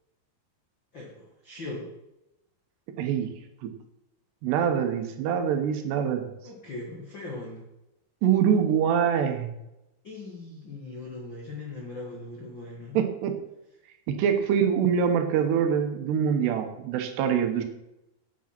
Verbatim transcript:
Chile. Ai, puto, nada disso, nada disso, nada disso. O quê? Foi aonde? Uruguai. Ih, Uruguai, já nem me lembrava do Uruguai, mano. E quem é que foi o melhor marcador do Mundial, da história dos